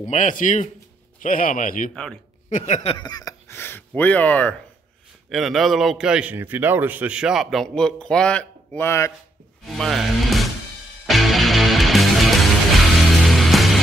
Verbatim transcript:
Well, Matthew, say hi, Matthew. Howdy. We are in another location. If you notice, the shop don't look quite like mine.